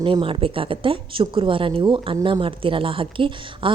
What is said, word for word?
ಮಾಡಬೇಕಾಗತ್ತೆ. ಶುಕ್ರವಾರ ನೀವು ಅನ್ನ ಮಾಡ್ತಿರಲ್ಲ ಅಕ್ಕಿ, ಆ